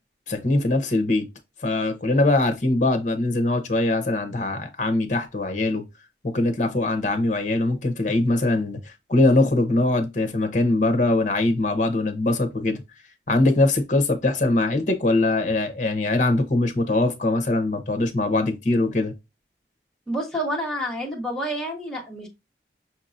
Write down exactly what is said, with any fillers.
ساكنين في نفس البيت، فكلنا بقى عارفين بعض بقى، بننزل نقعد شوية مثلا عند ع- عمي تحت وعياله، ممكن نطلع فوق عند عمي وعياله، ممكن في العيد مثلا كلنا نخرج نقعد في مكان بره ونعيد مع بعض ونتبسط وكده. عندك نفس القصة بتحصل مع عيلتك، ولا يعني عيلة عندكم مش متوافقة مثلا ما بتقعدوش مع بعض كتير وكده؟ بص، هو انا عيلة بابايا يعني لا، مش